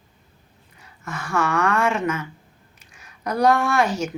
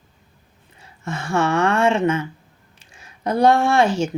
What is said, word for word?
гарна, лагідна.